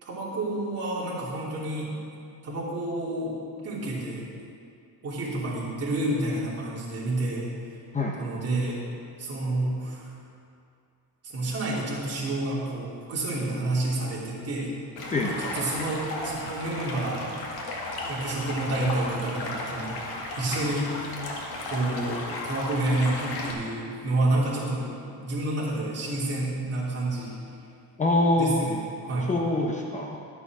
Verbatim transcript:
タバコはなんか本当に、タバコ休憩でお昼とかに行ってるみたいな感じで見てはい。たので、その、その社内でちゃんと使用がこう複数人で話されてて、えで、かつそのメンバー、役職の代表とかがその一緒にこうタバコ部屋に行くっていうのはなんかちょっと自分の中で新鮮な感じえ。あですね。はあ、い。そうですか。